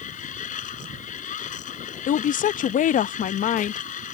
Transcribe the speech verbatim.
It will be such a weight off my mind.